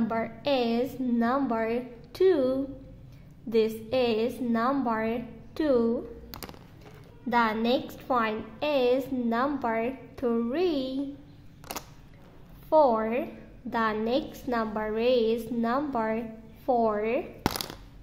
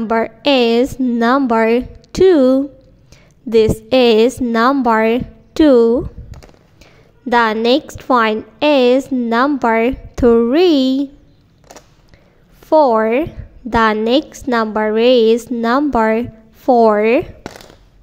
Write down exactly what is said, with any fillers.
Number is number two. This is number two. The next one is number three. Four. The next number is number four.